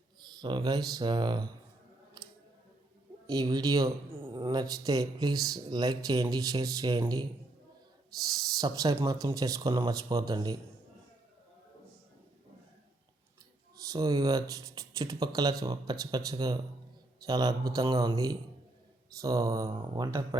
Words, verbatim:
So guys, ఈ video నచ్చితే please like చేయండి, షేర్ చేయండి, సబ్స్క్రైబ్ మాత్రం చేసుకోవడం మర్చిపోవద్దండి. సో ఇవ చుట్టుపక్కల పచ్చ పచ్చగా చాలా అద్భుతంగా ఉంది. సో వంట